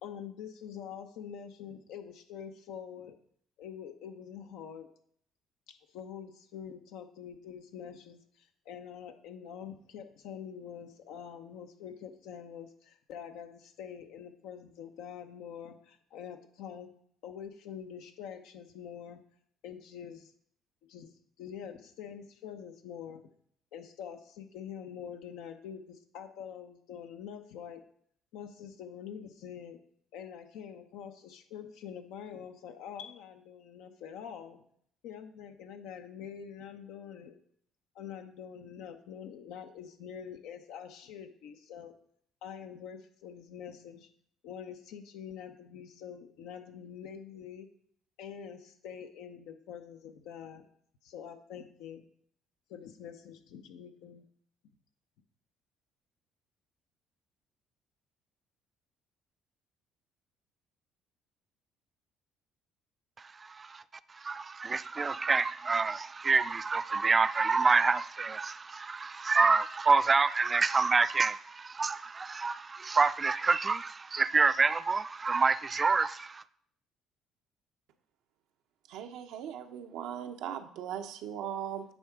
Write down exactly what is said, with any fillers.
Um, this was an awesome message. It was straightforward. It was it wasn't hard for Holy Spirit to talk to me through this message, and uh, and all He kept telling me was, um, Holy Spirit kept saying was that I got to stay in the presence of God more. I got to come away from distractions more, and just just yeah, to stay in His presence more, and start seeking Him more than I do. Because I thought I was doing enough, like my sister Renita said, and I came across the scripture in the Bible. I was like, oh, I'm not doing enough at all. Yeah, I'm thinking I got it made and I'm doing it. I'm not doing enough. No, not as nearly as I should be. So I am grateful for this message. One is teaching me not to be so, not to be lazy and stay in the presence of God. So I thank you for this message, Teacher Mika. We still can't uh, hear you, Sister Bianca. You might have to uh, close out and then come back in. Prophetess Cookie, if you're available, the mic is yours. Hey, hey, hey, everyone. God bless you all.